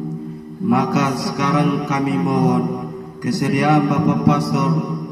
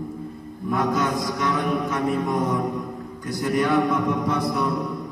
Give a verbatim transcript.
Maka sekarang kami mohon kesediaan Bapak Pastor